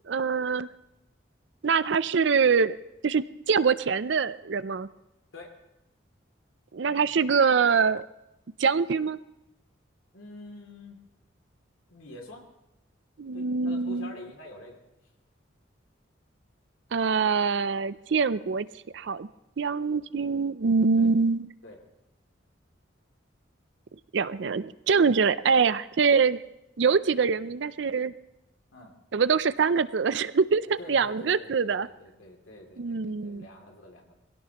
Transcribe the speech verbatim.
嗯，那他是就是建国前的人吗？对。那他是个将军吗？嗯，也算。对，他的头衔里应该有这个。呃，建国旗号将军，嗯，对。让我想想，政治类，哎呀，这有几个人名，但是，嗯，有的都是三个字的，两个字的，对对对对，嗯，两个字两个字。